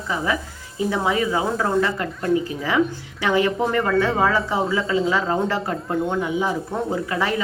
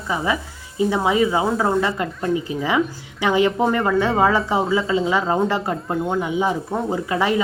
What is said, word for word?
வாழைக்காவை இந்த மாதிரி ரவுண்ட் ரவுண்டாக கட் பண்ணிக்கோங்க. நாங்கள் எப்போவுமே பண்ணது வாழைக்காய் உருளைக்கிழங்குலாம் ரவுண்டாக கட் பண்ணுவோம், நல்லாயிருக்கும். ஒரு கடாயில்